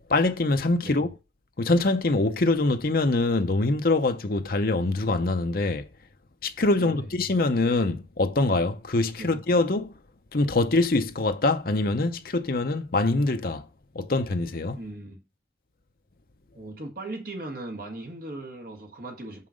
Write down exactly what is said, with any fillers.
빨리 뛰면 삼 킬로미터, 천천히 뛰면 오 킬로미터 정도 뛰면은 너무 힘들어가지고 달릴 엄두가 안 나는데 십 킬로미터 정도 네네. 뛰시면은 어떤가요? 그 십 킬로미터 뛰어도 좀 더 뛸 수 있을 것 같다? 아니면은 십 킬로미터 뛰면은 많이 힘들다? 어떤 편이세요? 음, 어, 좀 빨리 뛰면은 많이 힘들어서 그만 뛰고 싶고,